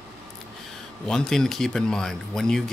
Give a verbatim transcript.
One thing to keep in mind when you